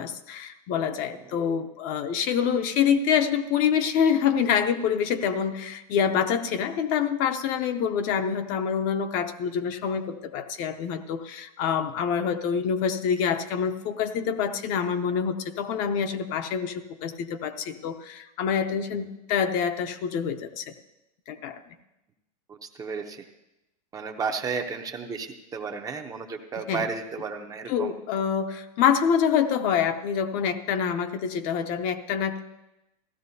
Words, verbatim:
বাস বলা যায়। তো আ সেগুলো সেদিক দিয়ে আসলে পরিবেশের আমি না আগে পরিবেশে তেমন ইয়া বাঁচাচ্ছি না। কিন্তু আমি পার্সোনালি বলব যে আমি হয়তো আমার অন্যান্য কাজগুলোর জন্য সময় করতে পারছি। আমি হয়তো আম আমার হয়তো ইউনিভার্সিটি থেকে আজকে আমার ফোকাস দিতে পারছি না আমার মনে হচ্ছে। তখন আমি আসলে বাসায় বসে ফোকাস দিতে পারছি। তো আমার অ্যাটেনশন টা দেয়াটা সোজা হয়ে যাচ্ছে। এটার কারণে। বুঝতে পেরেছি। মানে বাসায় অ্যাটেনশন বেশি দিতে পারেন, হ্যাঁ? মনোযোগটা হ্যাঁ। বাইরে দিতে পারেন না একটু এরকম? আ মাঝে, মাঝে হয়তো হয়। আপনি যখন একটানা আমার ক্ষেত্রে যেটা হয় যে আমি একটানা